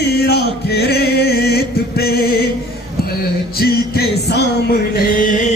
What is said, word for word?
राखे रेत पे मस्जिद के सामने